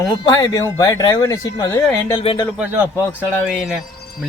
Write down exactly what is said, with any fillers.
હું પાય બે હું ભાઈ ડ્રાઈવરની સીટમાં જોયો હેન્ડલ બેન્ડલ ઉપર જો પગ ચડાવીને